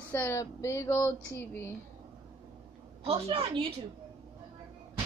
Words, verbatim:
Set up big old T V. Post it on YouTube.